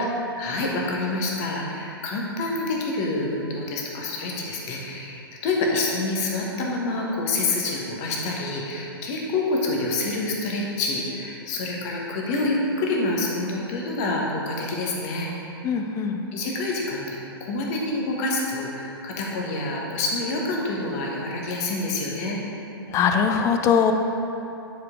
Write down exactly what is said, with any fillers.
はい、わかりました。簡単にできる運動ですとかストレッチですね。例えば椅子に座ったままこう背筋を伸ばしたり、肩甲骨を寄せるストレッチ、それから首をゆっくり回す運動というのが効果的ですね。うんうん。短い時間でもこまめに動かすと、肩こりや腰の違和感というのが和らぎやすいんですよね。なるほど。